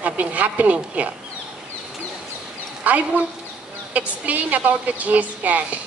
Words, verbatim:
have been happening here. I won't explain about the J S C A T